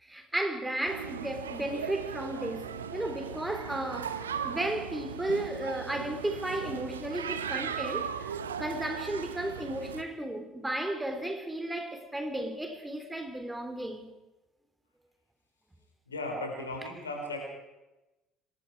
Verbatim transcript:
And brands de- benefit from this, you know, because uh, when people uh, identify emotionally with content, consumption becomes emotional too. Buying doesn't feel like spending, it feels like belonging. Yeah, but belonging comes at